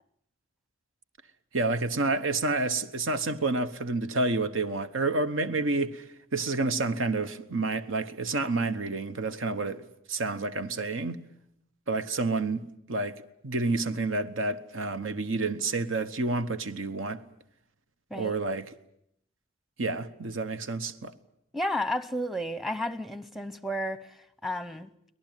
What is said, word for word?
Yeah, like it's not it's not as it's not simple enough for them to tell you what they want. Or or may, maybe this is going to sound kind of mind like it's not mind reading, but that's kind of what it sounds like I'm saying. But like someone like getting you something that that uh, maybe you didn't say that you want, but you do want, or Right. like yeah, does that make sense? Yeah, absolutely. I had an instance where um